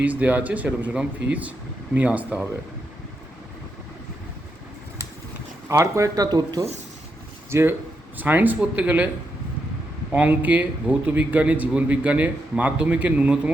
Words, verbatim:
ফিজ দেওয়া আছে, সেরকম সেরকম ফিজ নিয়ে আসতে হবে। আর কয়েকটা তথ্য, যে সায়েন্স পড়তে গেলে অঙ্কে, ভৌতবিজ্ঞানে, জীবনবিজ্ঞানে মাধ্যমিকের ন্যূনতম